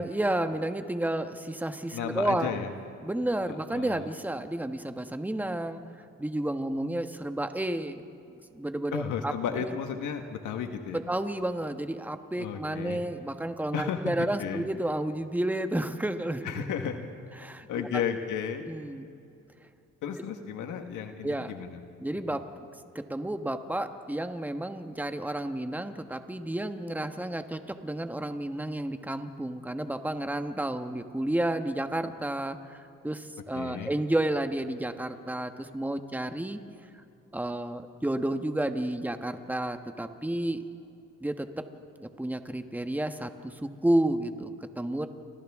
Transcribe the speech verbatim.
Iya, Minangnya tinggal sisa-sisa Nama aja doang. ya? Bener, bahkan dia nggak bisa, dia nggak bisa bahasa Minang, dia juga ngomongnya serba "e", bener-bener Oh, apa serba "e" itu namanya maksudnya Betawi gitu ya? Betawi banget, jadi apik, mane, Oke. bahkan kalau ngaji kadang-kadang suka Oke. begitu, "aujudillah" tuh kalau Oke oke. mhm. Terus terus gimana? Yang ini Iya, gimana? jadi bap ketemu bapak yang memang cari orang Minang, tetapi dia ngerasa nggak cocok dengan orang Minang yang di kampung, karena bapak ngerantau, dia kuliah di Jakarta, terus, eee, Oke. enjoy-lah dia di Jakarta, terus mau cari, eee, jodoh juga di Jakarta, tetapi dia tetep ya punya kriteria satu suku gitu, ketemu